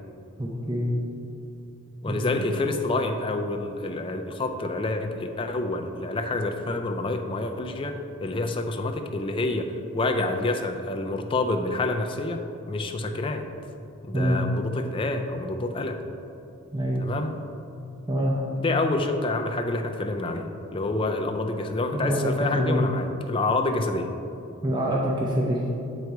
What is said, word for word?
اوكي. ولذلك الفيرست لاين او الخط العلاج الاول لعلاج حاجه زي الفايبروميالجيا اللي هي السايكوسوماتيك اللي هي وجع الجسد المرتبط بالحاله النفسيه مش مسكنات، ده مضادات اكتئاب او مضادات قلق. تمام؟ تمام. ده اول شق يا عم الحاج اللي احنا اتكلمنا عليه اللي هو الامراض الجسديه. لو انت عايز تسال في اي حاجه وانا معاك، الاعراض الجسديه. الاعراض الجسديه